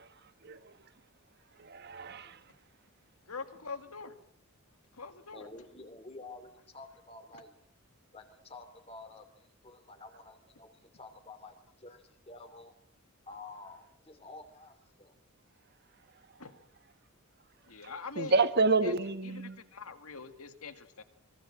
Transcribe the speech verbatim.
Girl, come close the door. Close the door. Well, we, we already talked about, like, like we talked about uh, people. Like, I want to, you know, we can talk about, like, Jersey Devil, um, just all kinds of stuff. Yeah, I mean, definitely. Even if it's not real, it's interesting.